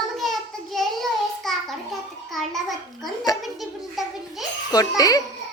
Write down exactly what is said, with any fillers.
కొట్టి